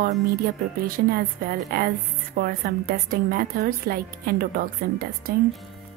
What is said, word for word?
for media preparation as well as for some testing methods like endotoxin testing.